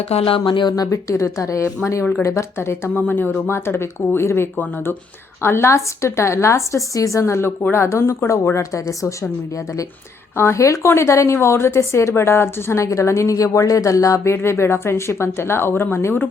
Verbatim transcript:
ಕಾಲ ಮನೆಯವ್ರನ್ನ ಬಿಟ್ಟಿರ್ತಾರೆ, ಮನೆಯೊಳಗಡೆ ಬರ್ತಾರೆ, ತಮ್ಮ ಮನೆಯವರು ಮಾತಾಡಬೇಕು ಇರಬೇಕು ಅನ್ನೋದು. ಲಾಸ್ಟ್ ಟೈ ಲಾಸ್ಟ್ ಸೀಸನಲ್ಲೂ ಕೂಡ ಅದೊಂದು ಕೂಡ ಓಡಾಡ್ತಾ ಇದೆ ಸೋಷಿಯಲ್ ಮೀಡಿಯಾದಲ್ಲಿ. ಹೇಳ್ಕೊಂಡಿದ್ದಾರೆ, ನೀವು ಅವ್ರ ಜೊತೆ ಸೇರಬೇಡ, ಅದು ಚೆನ್ನಾಗಿರಲ್ಲ, ನಿನಗೆ ಒಳ್ಳೇದಲ್ಲ, ಬೇಡವೇ ಬೇಡ ಫ್ರೆಂಡ್ಶಿಪ್ ಅಂತೆಲ್ಲ ಅವರ ಮನೆಯವರು